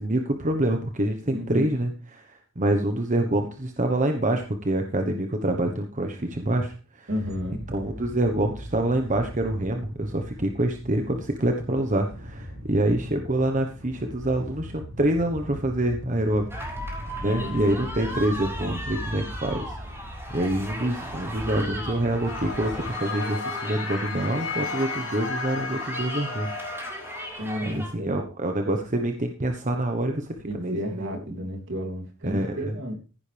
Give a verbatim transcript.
micro-problema, porque a gente tem três, né? Mas um dos ergômetros estava lá embaixo, porque a academia que eu trabalho tem um CrossFit embaixo. Uhum. Então um dos ergômetros estava lá embaixo, que era o remo. Eu só fiquei com a esteira e com a bicicleta para usar. E aí chegou lá na ficha dos alunos, tinham três alunos para fazer aeróbico, né? E aí não tem três ergômetros, como é que faz? E aí um dos, um dos alunos eu realoquei, coloquei para fazer exercício de abdominal, enquanto os outros dois usaram os outros dois ergômetros. Mas, assim, é, um, é um negócio que você meio que tem que pensar na hora e você fica meio rápido, né? Que o aluno fica é,